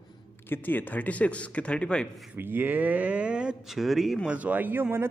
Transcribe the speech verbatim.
किती आहे thirty six की थर्टी फाईव्ह ये छरी मजा आई मन